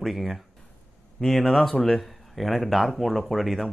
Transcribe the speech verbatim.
பிடிக்குங்க. நீ என்ன தான் சொல்லு, எனக்கு டார்க் மோடில் கோட் அடி தான்